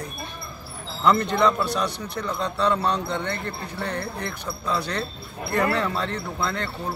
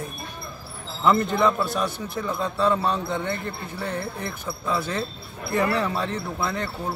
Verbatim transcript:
हम जिला प्रशासन से लगातार मांग कर रहे हैं कि पिछले एक सप्ताह से कि हमें हमारी दुकानें खोल